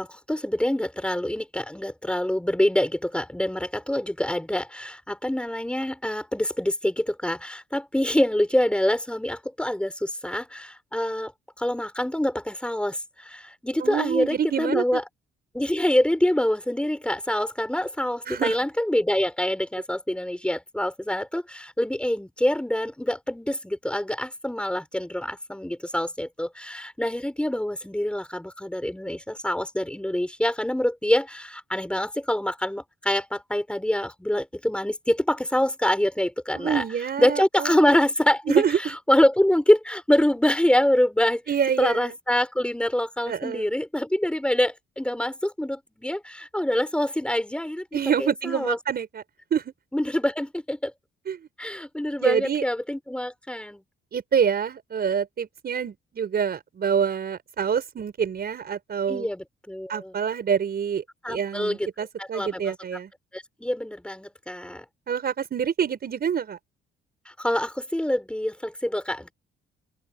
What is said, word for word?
Aku tuh sebenarnya nggak terlalu ini Kak, nggak terlalu berbeda gitu Kak, dan mereka tuh juga ada, apa namanya, eee, pedes-pedesnya gitu Kak. Tapi yang lucu adalah suami aku tuh agak susah, eee, kalau makan tuh nggak pakai saus. Jadi tuh Oh, akhirnya jadi kita gimana bawa tuh? jadi akhirnya dia bawa sendiri Kak saus, karena saus di Thailand kan beda ya Kak ya dengan saus di Indonesia. Saus di sana tuh lebih encer dan nggak pedes gitu, agak asem malah, cenderung asem gitu sausnya itu. Nah akhirnya dia bawa sendirilah Kak bekal dari Indonesia, saus dari Indonesia, karena menurut dia, aneh banget sih kalau makan me kayak Pad Thai tadi yang aku bilang itu manis, dia tuh pakai saus Kak akhirnya itu, Oh karena nggak iya? cocok Oh. sama rasanya. Walaupun mungkin merubah ya, merubah Iya citra iya. rasa kuliner lokal Heeh. sendiri, tapi daripada nggak masuk menurut dia, "Ah udahlah sausin aja," akhirnya Yang dipakein penting saus. kemakan ya Kak? Bener banget. Bener banget Jadi Kak, penting kemakan. itu ya, eee, tipsnya juga bawa saus mungkin ya, Iya atau betul. apalah dari Sambel yang gitu kita kan suka kalau gitu memang ya Kak suka ya? pedes. Iya bener banget Kak. Kalau Kakak sendiri kayak gitu juga nggak Kak? Kalau aku sih lebih fleksibel Kak.